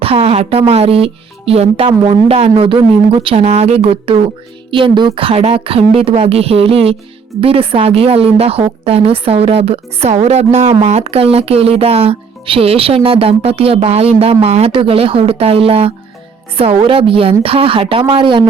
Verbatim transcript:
ಎಂಥ ಹಠಮಾರಿ, ಎಂಥ ಮೊಂಡ ಅನ್ನೋದು ನಿಮಗೂ ಚೆನ್ನಾಗಿ ಗೊತ್ತು ಎಂದು ಖಡ ಖಂಡಿತವಾಗಿ ಹೇಳಿ ಬಿರುಸಾಗಿ ಅಲ್ಲಿಂದ ಹೋಗ್ತಾನೆ ಸೌರಭ್. ಸೌರಭ್ನ ಮಾತುಗಳನ್ನ ಕೇಳಿದ ಶೇಷಣ್ಣ ದಂಪತಿಯ ಬಾಯಿಂದ ಮಾತುಗಳೇ ಹೊರಡ್ತಾ ಇಲ್ಲ. ಸೌರಭ್ ಎಂಥ ಹಠಮಾರಿ ಅನ್ನೋ